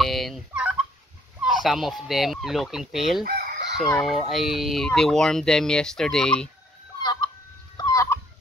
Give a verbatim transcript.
and some of them looking pale. So I dewormed them yesterday.